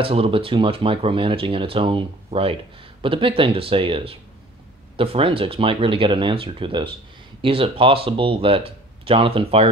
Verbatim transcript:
That's a little bit too much micromanaging in its own right. But the big thing to say is, the forensics might really get an answer to this. Is it possible that Jonathan fired